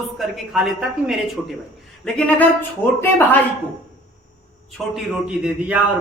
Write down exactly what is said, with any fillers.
करके खा लेता कि मेरे छोटे भाई, लेकिन अगर छोटे भाई को छोटी रोटी दे दिया और